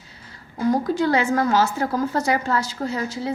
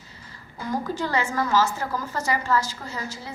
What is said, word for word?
O muco de lesma mostra como fazer plástico reutilizado.